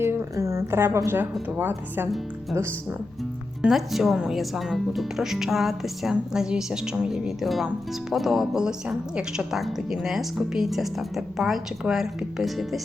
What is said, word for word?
треба вже готуватися до сну. На цьому я з вами буду прощатися. Надіюся, що моє відео вам сподобалося. Якщо так, тоді не скупіться, ставте пальчик вверх, підписуйтесь